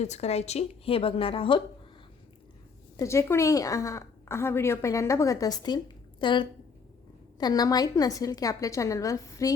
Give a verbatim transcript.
Use करायची हे बघणार आहोत। तर जे कोणी हा व्हिडिओ पहिल्यांदा बघत असतील तर त्यांना माहीत नसेल की आपल्या चॅनलवर फ्री